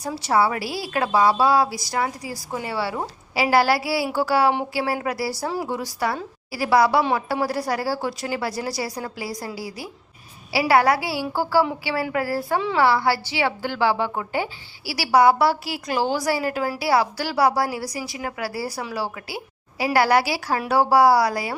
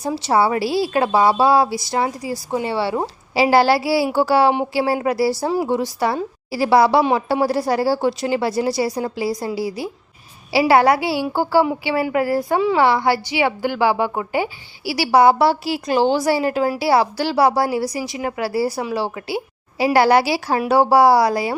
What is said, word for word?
చావడి. ఇక్కడ బాబా విశ్రాంతి తీసుకునేవారు. అండ్ అలాగే ఇంకొక ముఖ్యమైన ప్రదేశం గురుస్థాన్. ఇది బాబా మొట్టమొదటిసారిగా కూర్చుని భజన చేసిన ప్లేస్ అండి ఇది. అండ్ అలాగే ఇంకొక ముఖ్యమైన ప్రదేశం హజ్జీ అబ్దుల్ బాబా కొట్టే. ఇది బాబాకి క్లోజ్ అయినటువంటి అబ్దుల్ బాబా నివసించిన ప్రదేశంలో ఒకటి. అండ్ అలాగే ఖండోబా ఆలయం.